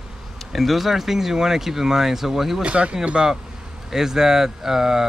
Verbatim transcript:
And those are things you want to keep in mind. So what he was talking about is that uh,